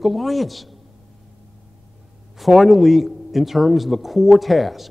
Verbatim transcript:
alliance. Finally, in terms of the core task,